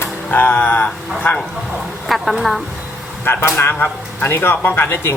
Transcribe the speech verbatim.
อ่าข้างกัดปั๊มน้ำกัดปั๊มน้ำครับอันนี้ก็ป้องกันได้จริง